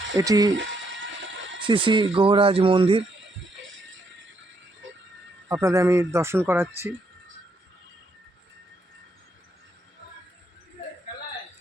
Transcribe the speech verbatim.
এটি শ্রী শ্রী গৌরাজ মন্দির, আপনাদের আমি দর্শন করাচ্ছি।